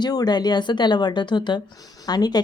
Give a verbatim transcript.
जी उडाली असं त्याला वाटत होतं आणि त्या